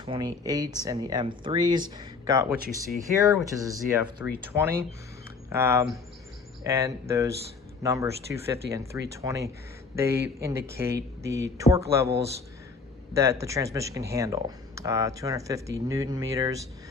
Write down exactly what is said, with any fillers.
twenty-eights and the M threes. Got what you see here, which is a Z F three twenty. Um, and those numbers two fifty and three twenty, they indicate the torque levels that the transmission can handle. Uh, two hundred fifty Newton meters